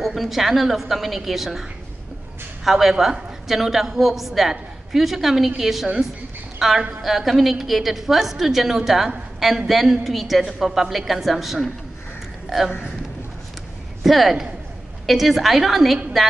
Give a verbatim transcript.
open channel of communication. However, Janota hopes that future communications are uh, communicated first to Janota and then tweeted for public consumption. Um, third, it is ironic that